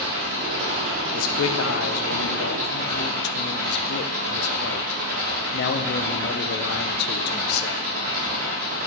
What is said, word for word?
His quick eyes wandered up between, between his book and his plate, now and then he muttered aloud or two to himself.